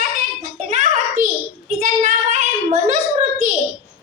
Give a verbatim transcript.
एक घटना होती, तिचं नाव आहे मनुस्मृती.